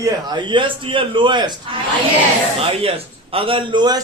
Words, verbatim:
Highest या lowest? Highest. Highest. अगर lowest